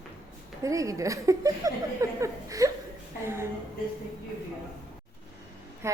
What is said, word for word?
Nereye gidiyor? Kendini destekliyor diyor.